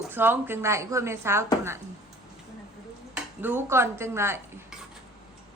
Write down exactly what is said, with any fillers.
ช่องจังไหนค่อยแม่สาวตัวไหนดูก่อนจังไหน